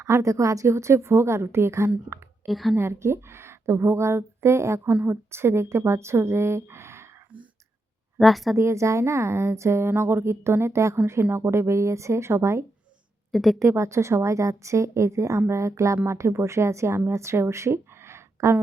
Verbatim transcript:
আর দেখো আজকে হচ্ছে ভোগ আরতি এখান এখানে আর কি। তো ভোগ আরতিতে এখন হচ্ছে দেখতে পাচ্ছ যে রাস্তা দিয়ে যায় না যে নগর কীর্তনে, তো এখন সেই নগরে বেরিয়েছে সবাই। তো দেখতে পাচ্ছ সবাই যাচ্ছে। এই যে আমরা ক্লাব মাঠে বসে আছি আমি আর শ্রেয়সী, কারণ